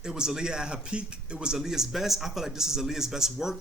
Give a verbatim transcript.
It was Aaliyah at her peak. It was Aaliyah's best. I feel like this is Aaliyah's best work.